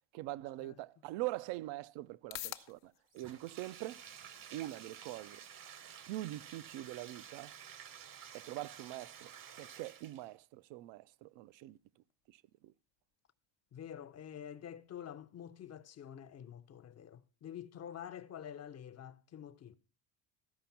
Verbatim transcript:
che vadano ad aiutare. Allora sei il maestro per quella persona. E io dico sempre, una delle cose più difficili della vita è trovarsi un maestro, perché un maestro, se è un maestro, non lo scegli tu, ti sceglie lui. Vero, e hai detto la motivazione è il motore, vero. Devi trovare qual è la leva che motiva.